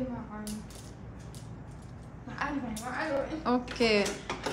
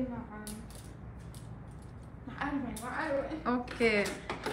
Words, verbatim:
Oke.